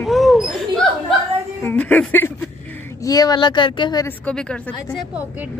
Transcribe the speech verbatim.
ये वाला करके फिर इसको भी कर सकते हैं। अच्छा पॉकेट